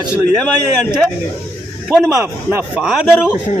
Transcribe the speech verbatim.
ఏమయ్యాయి అంటే పోనీ మా నా ఫాదరు